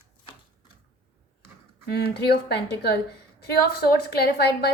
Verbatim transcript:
Hmm, Three of Pentacles. Three of Swords clarified by